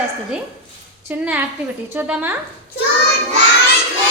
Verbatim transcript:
వస్తుంది చిన్న యాక్టివిటీ చూద్దామా.